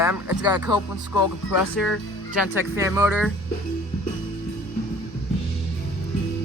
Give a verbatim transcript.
It's got a Copeland Skull compressor, Gentex fan motor.